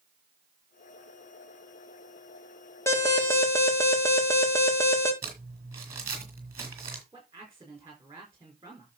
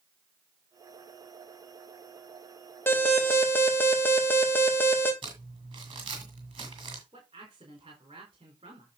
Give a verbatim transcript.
What accident hath rapt him from us?